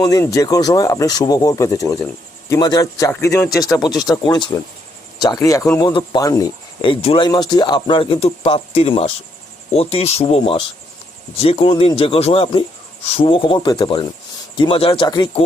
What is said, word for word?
দিন যে কোনো সময় আপনি শুভ খবর পেতে চলেছেন। কিংবা যারা চাকরির জন্য চেষ্টা প্রচেষ্টা করেছিলেন, চাকরি এখন পর্যন্ত পাননি, এই জুলাই মাসটি আপনার কিন্তু প্রাপ্তির মাস, অতি শুভ মাস। যে কোনো দিন যে কোনো সময় আপনি শুভ খবর পেতে পারেন। কিংবা যারা চাকরি